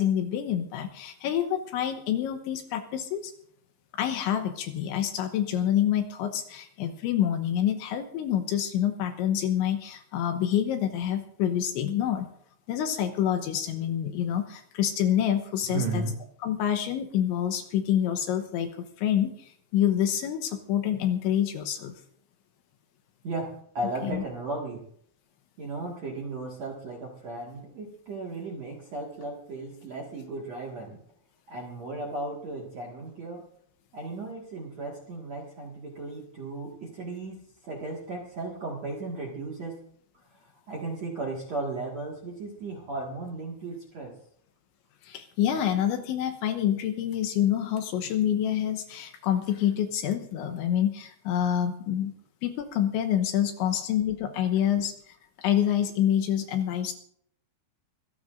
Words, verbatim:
in the big impact. Have you ever tried any of these practices? I have actually. I started journaling my thoughts every morning, and it helped me notice, you know, patterns in my uh, behavior that I have previously ignored. There's a psychologist, I mean, you know, Kristen Neff, who says that Mhm. compassion involves treating yourself like a friend. You listen, support, and encourage yourself. Yeah, I love that Okay. analogy. You know, treating yourself like a friend, it uh, really makes self-love feels less ego-driven and more about uh, genuine care. And you know, it's interesting, like scientifically too, studies suggest that self-compassion reduces, I can say, cortisol levels, which is the hormone linked to stress. Yeah, another thing I find intriguing is, you know, how social media has complicated self love. I mean, uh, people compare themselves constantly to ideas, idealized images, and lives